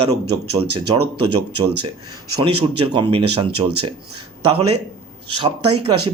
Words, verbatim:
কারক যোগ চলছে, জড়ত্ব যোগ চলছে, শনি সূর্যের কম্বিনেশন চলছে, তাহলে সাপ্তাহিক রাশি